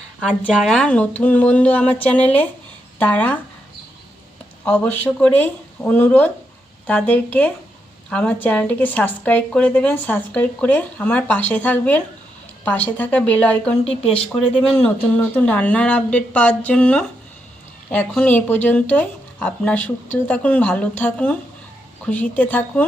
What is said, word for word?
আর যারা নতুন বন্ধু আমার চ্যানেলে তারা অবশ্য করেই অনুরোধ তাদেরকে আমার চ্যানেলটিকে সাবস্ক্রাইব করে দেবেন। সাবস্ক্রাইব করে আমার পাশে থাকবেন, পাশে থাকা বেল আইকনটি প্রেস করে দেবেন নতুন নতুন রান্নার আপডেট পাওয়ার জন্য। এখন এ পর্যন্তই। আপনার সুস্থ থাকুন, ভালো থাকুন, খুশিতে থাকুন।